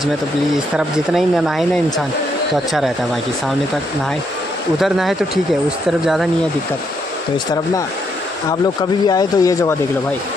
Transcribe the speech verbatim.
इसमें तो प्लीज़ इस तरफ जितना ही नहाए ना इंसान तो अच्छा रहता है, बाकी सामने तक नहाए, उधर नहाए तो ठीक है, उस तरफ ज़्यादा नहीं है दिक्कत। तो इस तरफ ना आप लोग कभी भी आए तो ये जगह देख लो भाई।